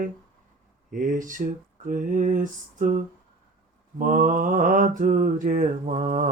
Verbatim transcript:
യേശുക്രിസ്തു മാധുര്യമാ